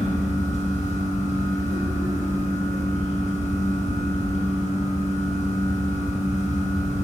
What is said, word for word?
(no speech)